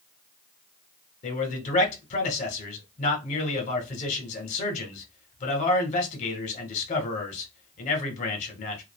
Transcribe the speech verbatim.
They were the direct predecessors, not merely of our physicians and surgeons, but of our investigators and discoverers in every branch of natural